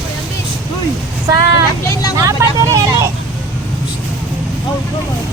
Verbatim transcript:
Sa napadiri ali.